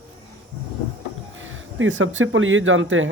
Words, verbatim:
तो सबसे पहले ये जानते हैं